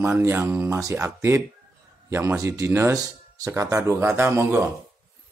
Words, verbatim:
teman yang masih aktif, yang masih dinas, sekata dua kata, monggo.